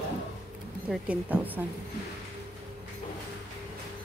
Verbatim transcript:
thirteen thousand.